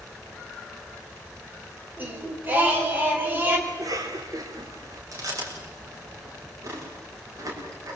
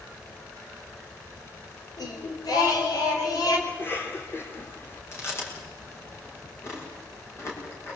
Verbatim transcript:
(no speech)